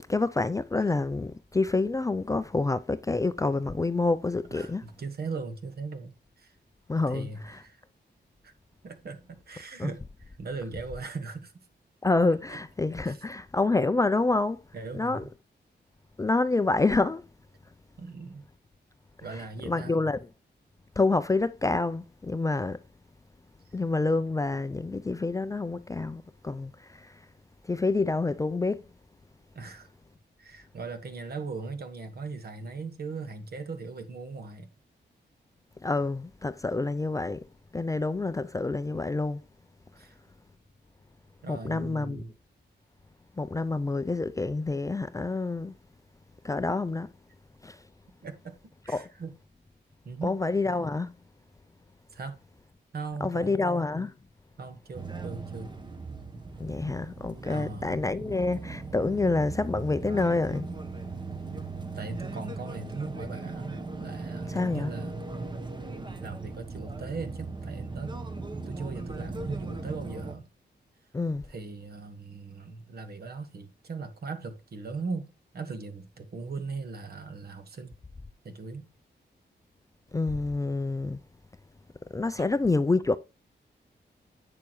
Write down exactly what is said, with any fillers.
Cái vất vả nhất đó là chi phí nó không có phù hợp với cái yêu cầu về mặt quy mô của sự kiện á. Chính xác luôn, chính xác luôn. Ừ. Thì đã được trải qua. Ừ thì ông hiểu mà đúng không? Hiểu nó rồi. Nó như vậy đó. Ừ. Gọi là gì mặc ta? Dù là thu học phí rất cao nhưng mà nhưng mà lương và những cái chi phí đó nó không có cao, còn chi phí đi đâu thì tôi không biết. Gọi là cái nhà lá vườn ở trong nhà có gì xài nấy chứ hạn chế tối thiểu việc mua ở ngoài. Ừ thật sự là như vậy, cái này đúng là thật sự là như vậy luôn. Rồi. Một năm mà một năm mà mười cái sự kiện thì hả cỡ đó không đó. Ủa, Ủa ông phải đi đâu hả? Sao? Không, Ông phải đi đâu hả? Không, chưa, chưa, chưa. Vậy hả? Ok, Ờ, tại nãy nghe tưởng như là sắp bận việc tới nơi rồi. tại còn câu này tôi muốn hỏi bà là Sao kiểu như vậy? là làm việc ở trường quốc tế chắc tại đó tôi chưa bao giờ tôi làm ở trường quốc tế bao giờ. Ừ. Thì um, làm việc ở đó thì chắc là có áp lực gì lớn không? Áp lực gì từ phụ huynh hay là là học sinh là chủ yếu? Ừm, nó sẽ rất nhiều quy chuẩn.